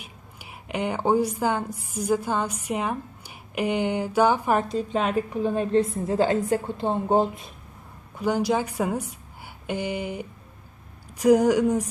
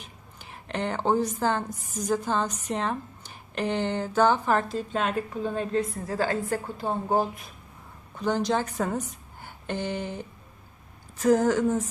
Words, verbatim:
E, o yüzden size tavsiyem e, daha farklı iplerde kullanabilirsiniz. Ya da Alize Coton Gold kullanacaksanız e, tığınız